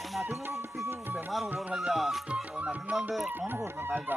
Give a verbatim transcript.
নাতিনও কিছু বেমার হবর ভাইয়া নাতিন ফোন করছেন তাই